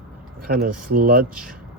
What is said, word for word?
kind of sludge